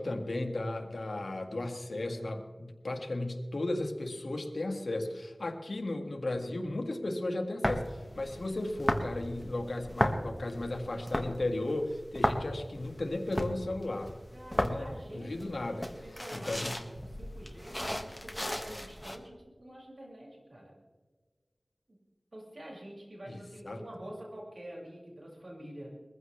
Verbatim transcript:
também da, da, do acesso, da, praticamente todas as pessoas têm acesso. Aqui no, no Brasil, muitas pessoas já têm acesso, mas se você for, cara, em locais mais, locais mais afastados do interior, tem gente que acha que nunca nem pegou no celular, né? Não duvido nada. Então, Então, se a gente que vai, tipo assim, uma roça qualquer ali, que traz família,